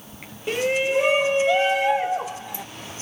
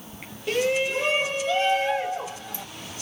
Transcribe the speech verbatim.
(no speech)